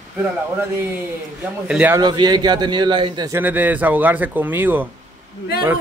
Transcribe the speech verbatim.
Pero a la hora de... Digamos, el diablo fiel que ha tenido las intenciones de desahogarse conmigo. Pero